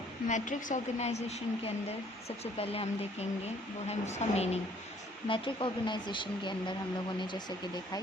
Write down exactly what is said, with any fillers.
Matrix organisation के अंदर सबसे पहले हम देखेंगे वो है उसका मीनिंग। मैट्रिक्स ऑर्गेनाइजेशन के अंदर हम लोगों ने जैसे कि देखा